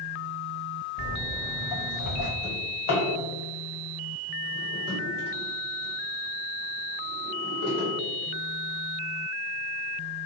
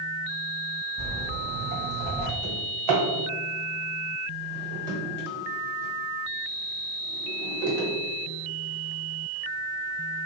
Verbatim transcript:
(no speech)